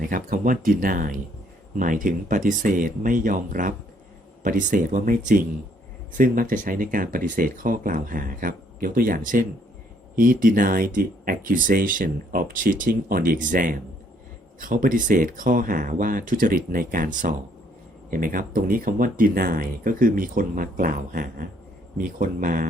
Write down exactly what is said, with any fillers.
นะครับคำว่า deny หมายถึงปฏิเสธไม่ยอมรับปฏิเสธว่าไม่จริงซึ่งมักจะใช้ในการปฏิเสธข้อกล่าวหาครับยกตัวอย่างเช่น he denied the accusation of cheating on the exam เขาปฏิเสธข้อหาว่าทุจริตในการสอบเห็นไหมครับตรงนี้คำว่า deny ก็คือมีคนมากล่าวหามีคนมา